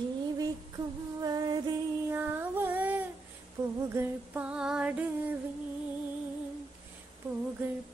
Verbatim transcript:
ஜீவிக்கும் வரை அவர் புகழ் பாடுவேன் புகழ்